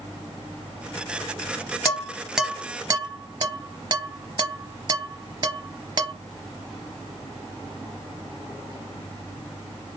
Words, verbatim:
(no speech)